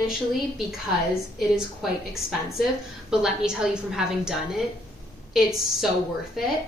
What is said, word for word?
initially because it is quite expensive, but let me tell you from having done it, it's so worth it.